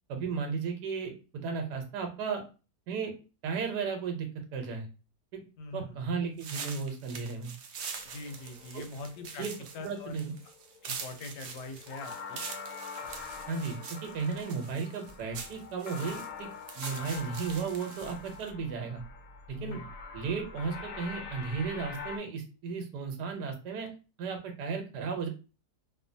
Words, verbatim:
कभी मान लीजिए कि खुदा ना ख़ास्ता आपका कहीं टायर वगैरह कोई दिक्कत कर जाए, ठीक? हुँ, तो आप हुँ। कहाँ लेके घूमेंगे उस अंधेरे में? जी, जी, जी। ये तो बहुत ही ये प्रैक्टिकल सबसे बड़ा और चैलेंज है। इम्पोर्टेंट एडवाइस है आपकी। हाँ जी, क्योंकि कहीं न कहीं मोबाइल का बैटरी कम हो गई, एक मोबाइल नहीं हुआ वो तो आपका चल भी जाएगा। लेकिन लेट पहुँच कर कहीं अंधेरे रास्ते में इस किसी सुनसान रास्ते में अगर आपका टायर खराब हो जाए